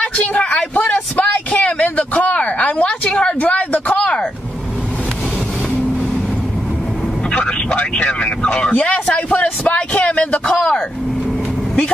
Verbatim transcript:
watching her. I put a spy cam in the car. I'm watching her drive the car. You put a spy cam in the car? Yes, I put a spy cam in the car.